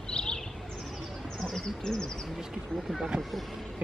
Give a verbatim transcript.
What is he doing? He just keeps walking back and forth.